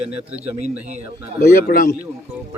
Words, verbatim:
अन्यत्र जमीन नहीं है अपना भैया प्रणाम उनको